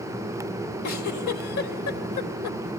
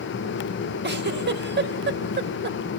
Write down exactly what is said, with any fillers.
(no speech)